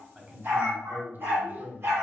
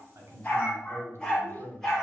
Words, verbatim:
I can do old and new things.